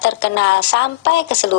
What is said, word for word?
terkenal sampai ke seluruh